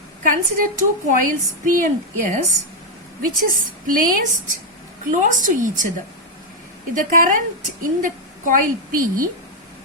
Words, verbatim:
Consider two coils P and S which is placed close to each other. If the current in the coil P